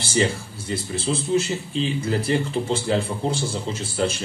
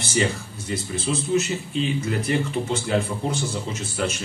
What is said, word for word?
всех здесь присутствующих и для тех, кто после альфа-курса захочет стать членом.